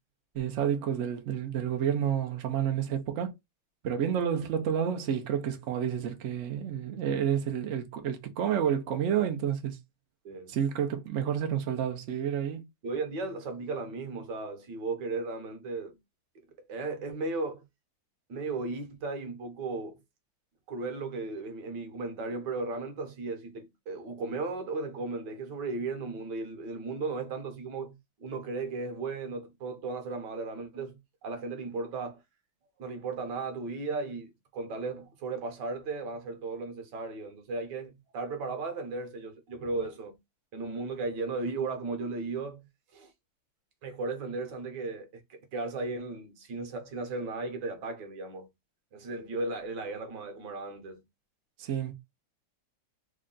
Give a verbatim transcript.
eh, sádicos del, del, del gobierno romano en esa época. Pero viéndolo desde el otro lado, sí, creo que es como dices, el que el- eres el, el, co- el que come o el comido, entonces Eh, sí, creo que mejor ser un soldado, sí, vivir ahí. y hoy en día se aplica la misma, o sea, si vos querés realmente, es, es medio, medio egoísta y un poco cruel lo que en mi, en mi comentario, pero realmente así es, si te, eh, o comes o te comen, tenés que sobrevivir en un mundo, y el, el mundo no es tanto así como uno cree que es bueno, todo, todo van a ser amables, realmente es- a la gente le importa, no le importa nada tu vida y con tal de sobrepasarte van a hacer todo lo necesario, entonces hay que estar preparado para defenderse, yo, yo creo eso, en un mundo que hay lleno de víboras, como yo le digo, mejor defenderse antes que, es que quedarse ahí en- sin, sin hacer nada y que te ataquen, digamos, en ese sentido de la, de la guerra como, como era antes. Sí,